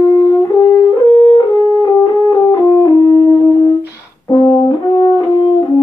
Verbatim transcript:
(no speech)